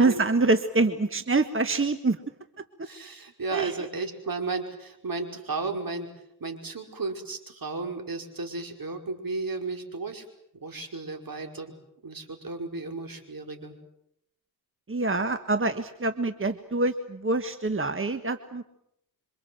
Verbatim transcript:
Was anderes denken, schnell verschieben. Ja, also echt mal mein mein Traum, mein mein Zukunftstraum ist, dass ich irgendwie hier mich durchwurstele weiter und es wird irgendwie immer schwieriger. Ja, aber ich glaube, mit der Durchwurstelei, da kommt